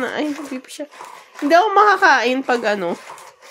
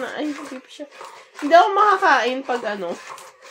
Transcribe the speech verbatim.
Ay, hindi pa siya. Hindi ako makakain pag ano.